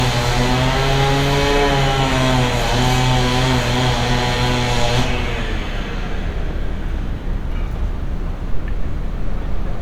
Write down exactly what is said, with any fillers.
(no speech)